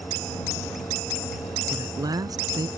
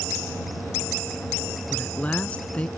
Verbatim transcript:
But at last they